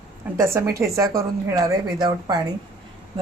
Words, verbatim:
आणि त्याचा मी ठेचा करून घेणार आहे विदाऊट पाणी.